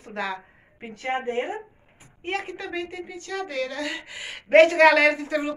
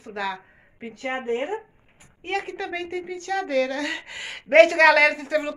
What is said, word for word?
da penteadeira. E aqui também tem penteadeira. Beijo, galera. Se inscreva no